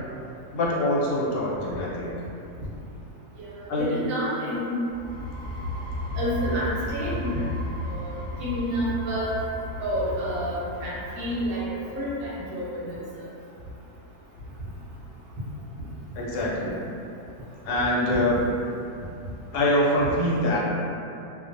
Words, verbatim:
but also challenging, I think. Yeah, getting down is an understatement. Uh, keeping up uh, or uh, can feel like a full-time job in itself. Exactly. And uh, I often feel that